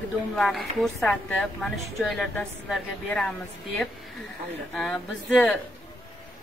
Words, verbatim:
Domlarni ko'rsatib, mana shu joylardan sizlarga beramiz deb bizni